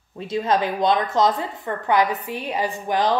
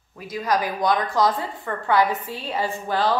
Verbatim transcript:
We do have a water closet for privacy as well.